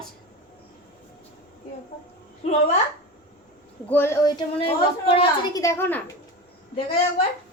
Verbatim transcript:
কি ব্যাপার বাবা গোল ওইটা মনে লক করা আছে নাকি দেখো না দেখা একবার